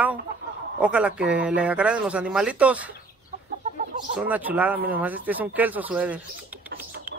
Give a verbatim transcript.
Ojalá que le agraden los animalitos. Son una chulada, miren nomás. Este es un Kelso Suede.